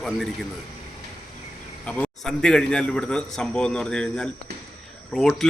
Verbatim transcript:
വന്നിരിക്കുന്നത്. അപ്പോൾ സന്ധ്യ കഴിഞ്ഞാൽ ഇവിടുത്തെ സംഭവം എന്ന് പറഞ്ഞു കഴിഞ്ഞാൽ റോട്ടിൽ